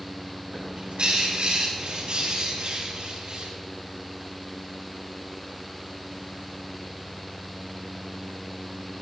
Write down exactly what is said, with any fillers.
(no speech)